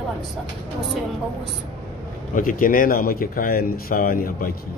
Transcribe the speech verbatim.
masoyan bagus. Ok, kenan yana maki kayan sawa ne a baki.